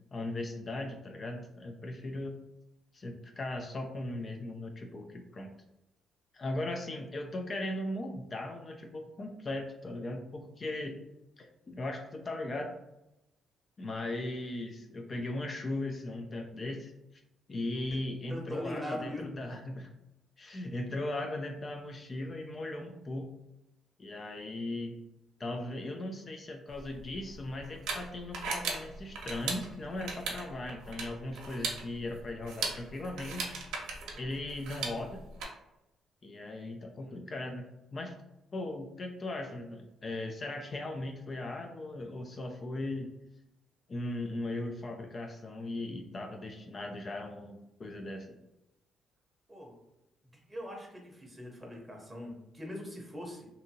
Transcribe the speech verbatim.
a universidade, tá ligado? Eu prefiro você ficar só com o mesmo notebook e pronto. Agora sim, eu tô querendo mudar o notebook completo, tá ligado? Porque eu acho que tu tá ligado, mas eu peguei uma chuva esse um tempo desse e Eu tô entrou água ligado, dentro viu? da entrou água dentro da mochila e molhou um pouco. E aí, talvez, eu não sei se é por causa disso, mas ele tá tendo uns travamentos estranhos que não era pra travar. Então, em algumas coisas que era pra ele rodar tranquilamente, ele não roda. E aí tá complicado. Mas, pô, o que é que tu acha, né? É, será que realmente foi a água ou só foi um, um erro de fabricação e estava destinado já a uma coisa dessa? Pô, eu acho que é difícil a de fabricação, que mesmo se fosse.